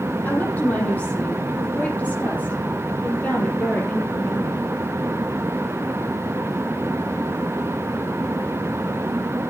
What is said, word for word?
I looked at my new suit with great disgust and found it very inconvenient.